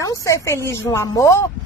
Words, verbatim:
Não ser feliz no amor